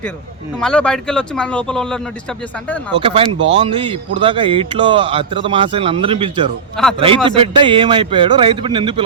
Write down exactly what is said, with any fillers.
మళ్ళీ బయటకు వెళ్ళి వచ్చి మళ్ళీ లోపల వాళ్ళని డిస్టర్బ్ చేస్తా అంటే ఓకే ఫైన్ బాగుంది. ఇప్పుడు దాకా ఎయిట్ లో అతిరథ మహాశైలు అందరినీ పిలిచారు, రైతు బిడ్డ ఏమైపోయాడు, రైతు బిడ్డ ఎందుకు